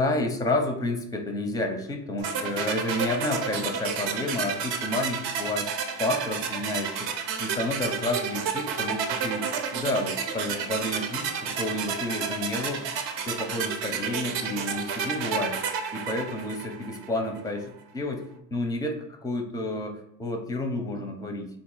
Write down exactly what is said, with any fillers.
Да, и сразу, в принципе, это нельзя решить, потому что это не одна такая большая проблема, а куча маленьких бывает факторов меняющих. И всё равно даже сразу вести, потому что ты, да, вот даже во время кризиса, какого-либо периода не было, всё проходит стабильно, и не тебе бывает. И поэтому, если ты без плана пытаешься что-то делать, ну, нередко какую-то вот ерунду можно натворить.